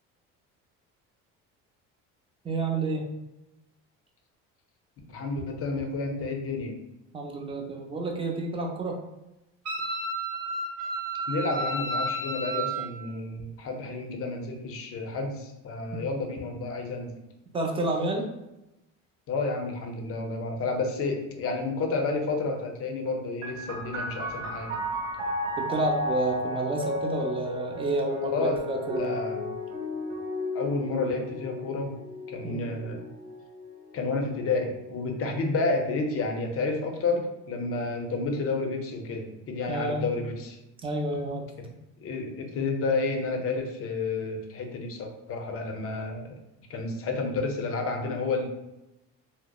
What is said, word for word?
ايه عامل ايه؟ الحمد لله تمام يا اخويا، انت ايه الدنيا؟ الحمد لله تمام. بقول لك ايه، تيجي تلعب كرة؟ نلعب يا عم، ما نلعبش ليه؟ انا بقالي اصلا حبه حلوين كده ما نزلتش حجز، فيلا بينا والله عايز انزل. تعرف تلعب يعني؟ اه يا عم الحمد لله والله بعرف العب، بس يعني منقطع بقالي فتره، فهتلاقيني برضو ايه لسه الدنيا مش احسن حاجه. كنت بتلعب في المدرسة وكده ولا ايه؟ أول مرة لعبت اه فيها ده كورة؟ اول مره لعبت فيها كوره. كان مم. كان وانا في ابتدائي، وبالتحديد بقى ابتديت يعني اتعرف اكتر لما انضميت لدوري بيبسي وكده، اكيد يعني عارف اه، دوري بيبسي. ايوه ايوه عارف. ابتديت بقى ايه ان انا اتعرف في في الحته دي بصراحه بقى، لما كان ساعتها مدرس الالعاب عندنا هو